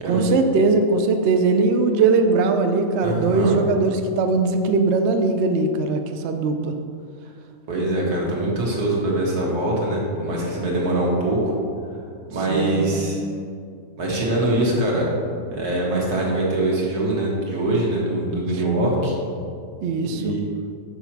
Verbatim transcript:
Com certeza, com certeza. Ele e o Jaylen Brown ali, cara, dois Aham. jogadores que estavam desequilibrando a liga ali, cara, que essa dupla. Pois é, cara, eu tô muito ansioso pra ver essa volta, né? Por mais que isso vai demorar um pouco. Mas, Sim. mas tirando isso, cara, é, mais tarde vai ter esse jogo, né? De hoje, né? Do, do, do New York. Isso. E